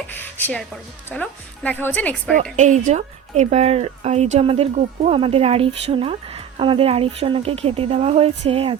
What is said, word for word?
Share করব। চলো দেখা হচ্ছে নেক্সট পার্টে। এই যে এবার এই যে আমাদের গপু, আমাদের আরিফ সোনা, আমাদের আরিফ সোনাকে খেতে দেওয়া হয়েছে।